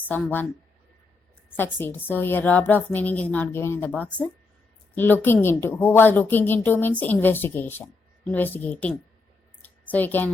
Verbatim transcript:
someone succeed. So here robbed of meaning is not given in the box. Looking into, who was looking into means investigation, investigating. So you can